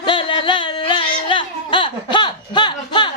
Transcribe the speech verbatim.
La la la la la. Ha ha ha ha.